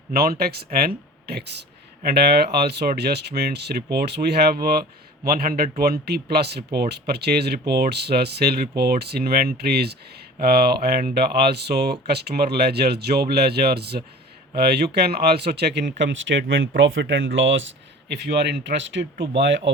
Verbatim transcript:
non-tax and tax. And I also adjustments reports. We have uh, one hundred twenty plus reports, purchase reports, uh, sale reports, inventories, uh, and also customer ledgers, job ledgers. Uh, you can also check income statement, profit and loss. If you are interested to buy